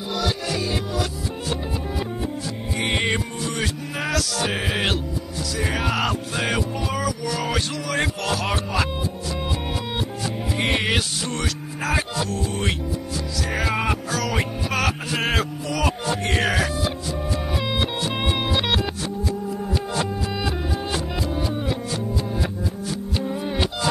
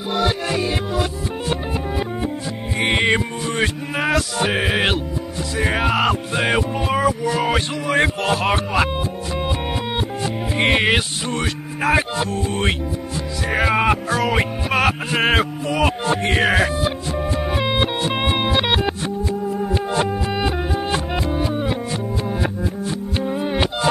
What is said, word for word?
He moest nestel, zelf de world live for. He sus not boy, zelf roy man walk here.